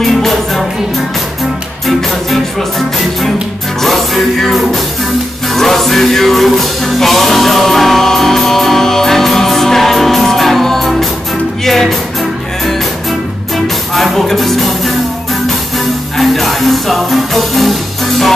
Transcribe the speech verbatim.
He was a fool because he trusted you. Trusted you, trusted you. Oh, and he stands back. Yeah, yeah. I woke up this morning and I saw a fool.